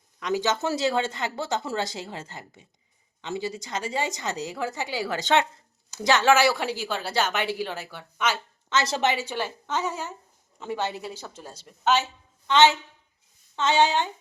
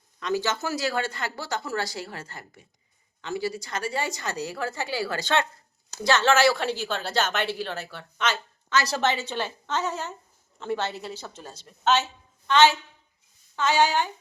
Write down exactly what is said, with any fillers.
আমি যখন যে ঘরে থাকবো তখন ওরা সেই ঘরে থাকবে। আমি যদি ছাদে যাই ছাদে, এ ঘরে থাকলে এ ঘরে। সর, যা লড়াই ওখানে গিয়ে কর, যা বাইরে গিয়ে লড়াই কর। আয় আয় সব বাইরে চলে আয়, আয় আয় আয়, আমি বাইরে গেলে সব চলে আসবে। আয় আয় আয় আয় আয়।